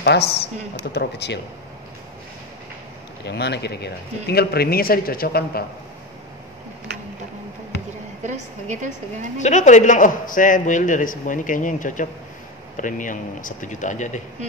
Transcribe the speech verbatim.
pas hmm. atau terlalu kecil? Yang mana kira-kira? Hmm. Tinggal framingnya saya dicocokkan Pak. Terus begitu bagaimana? Sudah kalau bilang oh saya build dari semua ini kayaknya yang cocok framing yang satu juta aja deh. Hmm.